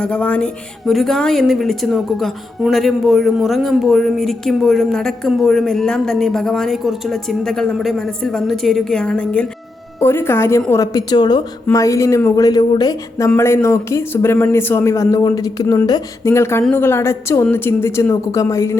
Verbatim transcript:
ഭഗവാനെ മുരുക എന്ന് വിളിച്ചു നോക്കുക. ഉണരുമ്പോഴും ഉറങ്ങുമ്പോഴും ഇരിക്കുമ്പോഴും നടക്കുമ്പോഴും എല്ലാം തന്നെ ഭഗവാനെക്കുറിച്ചുള്ള ചിന്തകൾ നമ്മുടെ മനസ്സിൽ വന്നു ചേരുകയാണെങ്കിൽ ഒരു കാര്യം ഉറപ്പിച്ചോളൂ, മയിലിന് മുകളിലൂടെ നമ്മളെ നോക്കി സുബ്രഹ്മണ്യ സ്വാമി വന്നുകൊണ്ടിരിക്കുന്നുണ്ട്. നിങ്ങൾ കണ്ണുകൾ അടച്ച് ഒന്ന് ചിന്തിച്ച് നോക്കുക. മയിലിന്